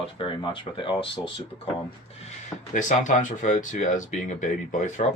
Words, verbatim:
very much, but they are still super calm. They're sometimes referred to as being a baby Bothrop.